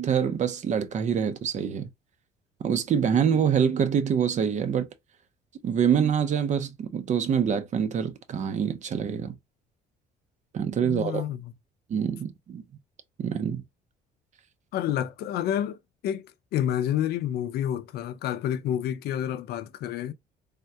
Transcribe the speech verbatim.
इधर बस लड़का ही रहे तो सही है। उसकी बहन वो हेल्प करती थी वो सही है, बट विमेन आ जाए बस, तो उसमें ब्लैक पैंथर कहाँ ही अच्छा लगेगा। Panther is all of hmm. Man. और लगता अगर एक इमेजिनरी मूवी होता, काल्पनिक मूवी की अगर आप बात करें,